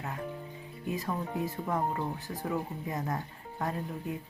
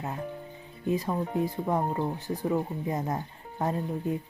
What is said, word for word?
이 성읍이 수고함으로 스스로 곤비하나 많은 녹이